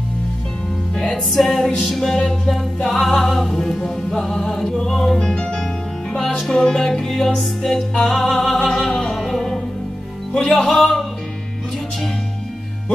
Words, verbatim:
Egyszer ismeretlen távolban vágyom, máskor megriaszt egy álom, hogy a hang, hogy a csend,